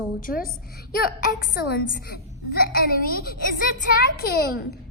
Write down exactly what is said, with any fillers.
Soldiers, Your Excellency, the enemy is attacking!